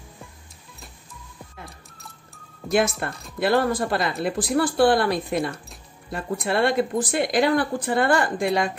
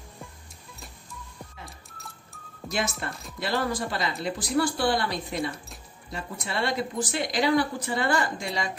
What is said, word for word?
Ya está, ya lo vamos a parar. Le pusimos toda la maicena. La cucharada que puse era una cucharada de la